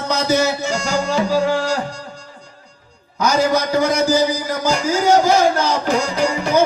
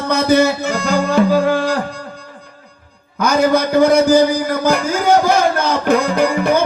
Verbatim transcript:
अरे वाटवर देवी न मंदिर बना